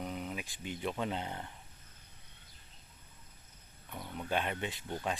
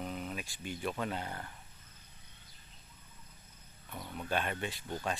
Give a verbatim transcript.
next video ko na oh, mag-harvest bukas.